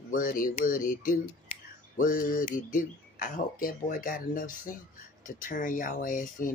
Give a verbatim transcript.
What it, what it do? What it do? I hope that boy got enough sense to turn y'all ass in.